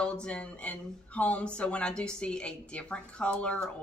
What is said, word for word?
and, and homes. So when I do see a different color